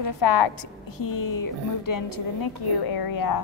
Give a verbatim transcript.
The fact he moved into the N I C U area